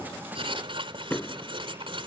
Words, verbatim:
(no speech)